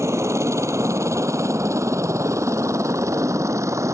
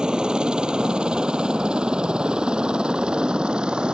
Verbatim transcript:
(no speech)